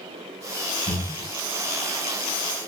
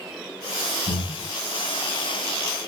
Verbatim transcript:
(no speech)